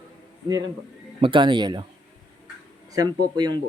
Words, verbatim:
Meron po. Magkano yelo? Sampo po yung buo.